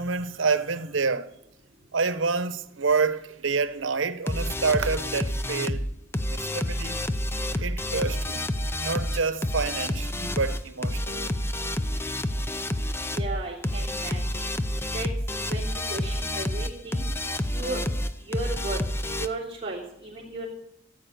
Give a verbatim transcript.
moments I've been there. I once worked day and night on a startup that failed miserably. It crushed me, not just financially but emotionally. Yeah, I can imagine. That's when you question everything, your your worth, your choice, even your